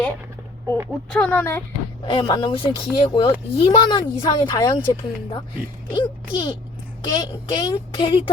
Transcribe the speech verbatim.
어, 오천 원에 만나볼 수 있는 기회고요. 이만 원 이상의 다양한 제품입니다. 인기 게, 게임 캐릭터